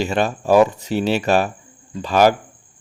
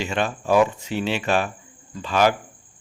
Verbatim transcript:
चेहरा और सीने का भाग